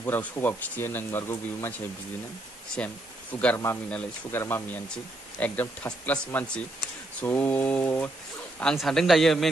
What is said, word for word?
फोराव सबाब खिथियो नंमारगौ बेबो मानसिया बिदिनो सेम सुगार मामि नालाय सुगार मामियानोसै एकदम थार्ड क्लास मानसि स' आं सानदों दायो